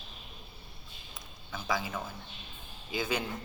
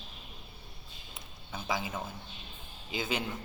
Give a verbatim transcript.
ng Panginoon. Even